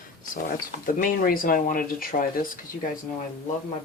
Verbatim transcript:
So that's the main reason I wanted to try this, because you guys know I love my